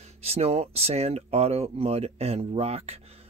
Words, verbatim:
snow, sand, auto, mud, and rock